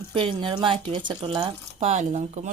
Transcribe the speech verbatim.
പിഴിഞ്ഞത് മാറ്റി വെച്ചിട്ടുള്ള പാല് നമുക്ക്